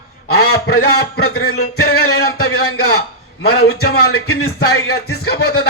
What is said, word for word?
ఆ ప్రజాప్రతినిధులు తిరగలేనంత విధంగా మన ఉద్యమాన్ని కింది స్థాయిగా తీసుకుపోతుంది.